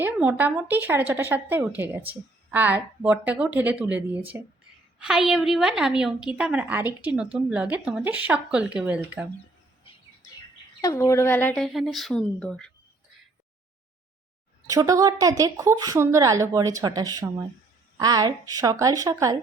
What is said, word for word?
মোটামুটি সাড়ে ছটা সাতটায় উঠে গেছে আর বরটাকেও ঠেলে তুলে দিয়েছে। হাই এভরিওয়ান, আমি অঙ্কিতা, আমার আরেকটি নতুন ব্লগে তোমাদের সকলকে ওয়েলকাম। ভোরবেলাটা এখানে সুন্দর, ছোটো ঘরটাতে খুব সুন্দর আলো পড়ে ছটার সময়, আর সকাল সকাল